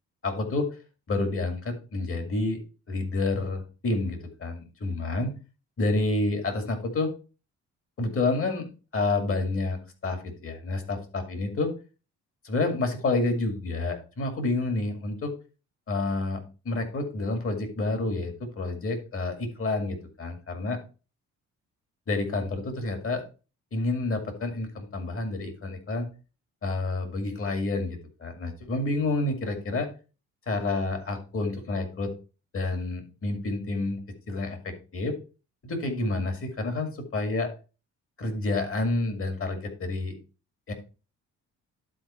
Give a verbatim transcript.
Aku tuh baru diangkat menjadi leader tim gitu kan. Cuman dari atasan aku tuh kebetulan kan, eee, banyak staff gitu ya. Nah staff-staff ini tuh sebenarnya masih kolega juga, cuma aku bingung nih untuk, eee, merekrut dalam project baru yaitu project, eee, iklan gitu kan. Karena dari kantor tuh ternyata ingin mendapatkan income tambahan dari iklan-iklan, eee, bagi klien gitu kan. Nah cuma bingung nih kira-kira cara aku untuk merekrut dan mimpin tim kecil yang efektif, itu kayak gimana sih? Karena kan supaya kerjaan dan target dari ya